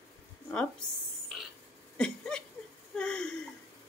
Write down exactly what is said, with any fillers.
Oops.